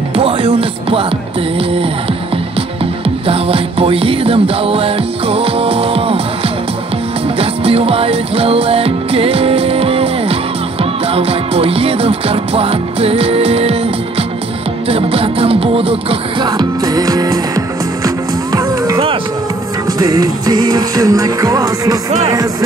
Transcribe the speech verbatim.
Бою не спати, давай поїдем далеко, де співають лелеки. Давай поїдем в Карпати, тебе там буду кохати. Ти дівчина космос не